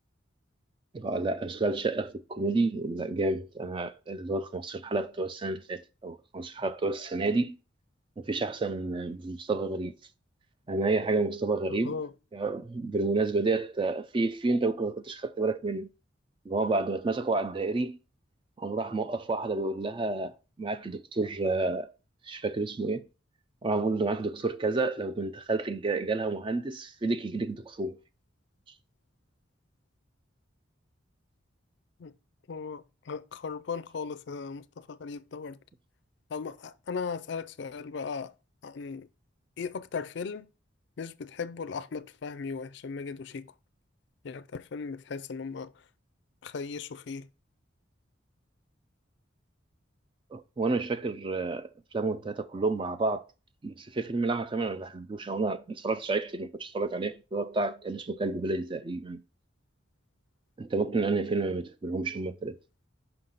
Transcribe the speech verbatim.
آه لا، أشغال شقة في الكوميدي لا جامد. أنا اللي هو ال خمستاشر حلقة بتوع السنة اللي فاتت أو ال خمستاشر حلقة بتوع السنة دي، مفيش أحسن من مصطفى غريب. أنا أي حاجة مصطفى غريب. اه. يعني بالمناسبة ديت، في في أنت ممكن ما كنتش خدت بالك منه، إن هو بعد ما اتمسكوا على الدائري قام راح موقف واحدة بيقول لها معاك دكتور، آه، مش فاكر اسمه إيه. راح بقول له معاك دكتور كذا، لو بنت خالتك جا- جالها مهندس في إيدك يجيلك دكتور. هو خربان خالص يا مصطفى غريب ده برضه. طب أنا أسألك سؤال بقى عن إيه أكتر فيلم مش بتحبه لأحمد فهمي وهشام ماجد وشيكو؟ يعني أكتر فيلم بتحس إن هما خيشوا فيه. وأنا مش فاكر آه، أفلامهم التلاتة كلهم مع بعض، بس في فيلم لأحمد حلمي أنا ما بحبوش، أو أنا ما اتفرجتش عليه كتير، ما كنتش اتفرج عليه، اللي هو بتاع كان اسمه كلب بلدي تقريبا. أنت ممكن أنهي فيلم ما بتحبلهمش هما التلاتة؟